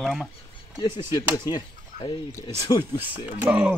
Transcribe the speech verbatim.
Lama. E esse cedo assim é? Ai, Jesus do céu.